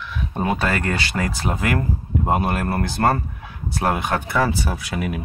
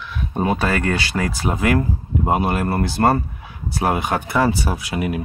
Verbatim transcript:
על מות ההגה יש שני צלבים, דיברנו עליהם לא מזמן, צלב אחד כאן, צלב שני נמצא